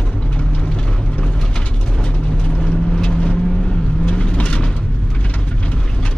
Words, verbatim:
(no speech)